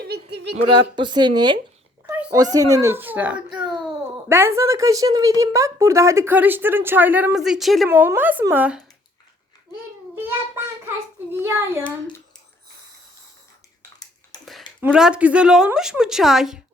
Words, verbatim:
bitti, bitti. Murat bu senin. Kaşığım o senin İkra. Ben sana kaşığını vereyim bak burada. Hadi karıştırın çaylarımızı içelim olmaz mı? Biraz ben karıştırıyorum. Murat güzel olmuş mu çay?